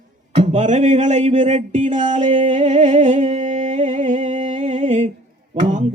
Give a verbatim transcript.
பறவைகளை விரட்டினாலே